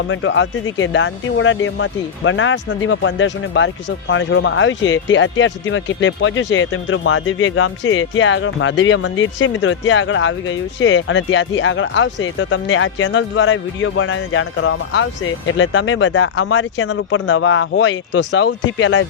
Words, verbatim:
કમેન્ટો આવતી હતી કે દાંતીવાડા ડેમમાંથી બનાસ નદીમાં પંદરસો ને બાર ક્યુસેક પાણી છોડવામાં આવ્યું છે તે અત્યાર સુધીમાં કેટલે પહોંચ્યું છે? તો મિત્રો મહાદેવિયા ગામ છે ત્યાં આગળ મહાદેવિયા મંદિર છે મિત્રો ત્યાં આગળ આવી ગયું છે અને ત્યાંથી આગળ આવશે તો તમને આ ચેનલ દ્વારા વિડીયો બનાવીને જાણ કરવામાં આવશે. એટલે તમે બધા અમારી ચેનલ ઉપર નવા હોય તો સૌથી પહેલા